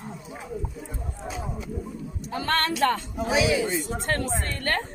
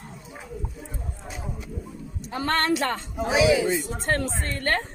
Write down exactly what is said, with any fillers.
Amandla Thembisile